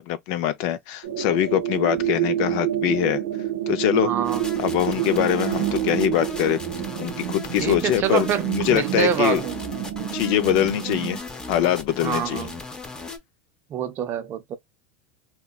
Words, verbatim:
अपने अपने मत हैं। सभी को अपनी बात कहने का हक भी है। तो चलो, हाँ अब उनके बारे में हम तो क्या ही बात करें। उनकी खुद की ठीक सोच है, है, चलो पर फिर मुझे लगता मिलते है हैं कि बाद। चीजें बदलनी चाहिए, हालात बदलने हाँ हाँ, चाहिए। वो तो है वो तो।